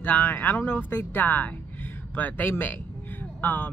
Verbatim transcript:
die. I don't know if they die, but they may. Um,